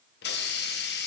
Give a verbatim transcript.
(no speech)